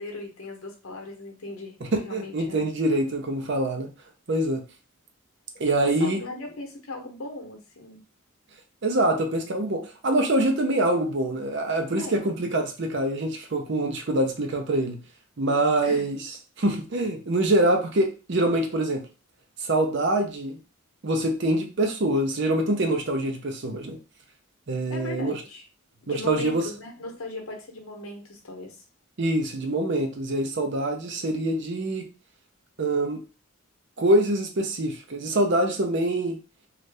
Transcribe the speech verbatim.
E tem as duas palavras, não entendi. Realmente. Entende direito como falar, né? Pois é. E aí... Saudade eu penso que é algo bom, assim. Exato, eu penso que é algo bom. A nostalgia também é algo bom, né? É por isso que é complicado explicar, e a gente ficou com dificuldade de explicar pra ele. Mas, no geral, porque geralmente, por exemplo, saudade você tem de pessoas. Você geralmente não tem nostalgia de pessoas, né? É, é verdade. Nostalgia momentos, você... né? Nostalgia pode ser de momentos, talvez. Isso, de momentos. E aí saudade seria de hum, coisas específicas. E saudade também